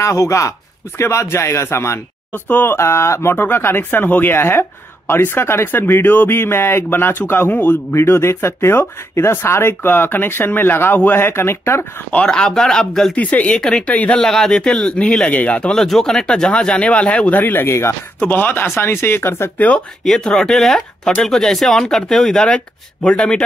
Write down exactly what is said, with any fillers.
होगा, उसके बाद जाएगा सामान। दोस्तों मोटर का कनेक्शन हो गया है और इसका कनेक्शन वीडियो भी मैं एक बना चुका हूँ, वीडियो देख सकते हो। इधर सारे कनेक्शन में लगा हुआ है कनेक्टर, और अगर आप गलती से एक कनेक्टर इधर लगा देते नहीं लगेगा, तो मतलब जो कनेक्टर जहां जाने वाला है उधर ही लगेगा। तो बहुत आसानी से ये कर सकते हो। ये थ्रॉटल है, थ्रॉटल को जैसे ऑन करते हो इधर एक वोल्टामीटर